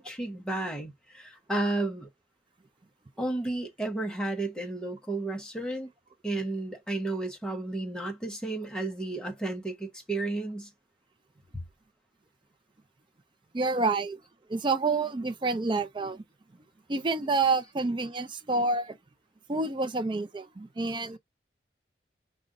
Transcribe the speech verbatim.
intrigued by. I've only ever had it in local restaurant, and I know it's probably not the same as the authentic experience. You're right. It's a whole different level. Even the convenience store food was amazing. And